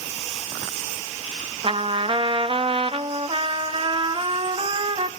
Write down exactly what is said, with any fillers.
(no speech)